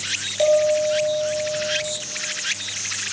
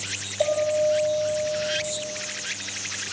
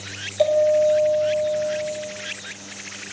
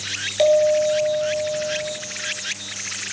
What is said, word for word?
(no speech)